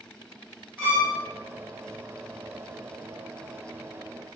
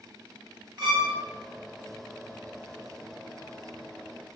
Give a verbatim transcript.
(no speech)